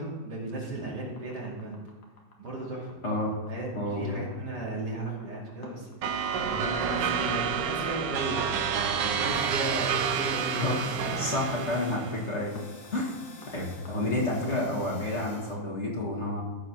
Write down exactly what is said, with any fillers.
ده بينزل اغاني بعيدة عن البند، برضه تحفة. اه فاهم؟ اه في حاجات منها ليها علاقة بالإعلانات وكده، بس بحس بحس كده قليلة، بحس فيها كتير قوي. صح فعلا على فكرة، أيوه. أيوه هو ميلاد على فكرة هو بعيد عن صوتيته ونوعا